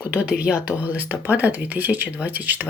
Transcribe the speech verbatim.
до дев'ятого листопада дві тисячі двадцять четвертого року.